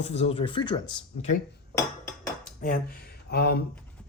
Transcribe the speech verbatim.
of those refrigerants, okay? And um,